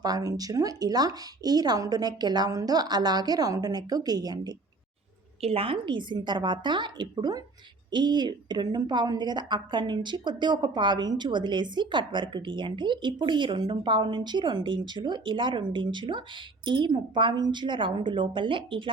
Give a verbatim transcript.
భావించును. ఇలా ఈ round neck ఎలా ఉందో అలాగే రౌండ్ నెక్ గీయండి. ఇలా గీసిన తర్వాత ఇప్పుడు ఈ రెండు పావు ఉంది కదా, అక్కడి నుంచి కొద్దిగా ఒక పావు ఇంచు వదిలేసి కట్ వర్క్ గీయండి. ఇప్పుడు ఈ రెండు పావు నుంచి రెండు ఇంచులు ఇలా రెండు ఇంచులు ఈ ముప్పావు ఇంచుల రౌండ్ లోపలనే ఇట్లా